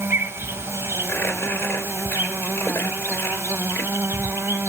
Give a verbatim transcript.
(no speech)